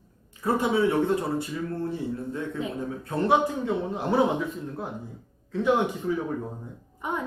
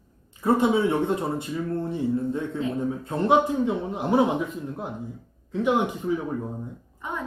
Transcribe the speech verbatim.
그렇다면 여기서 저는 질문이 있는데 그게 네. 뭐냐면 병 같은 경우는 아무나 만들 수 있는 거 아니에요? 굉장한 기술력을 요하나요? 아,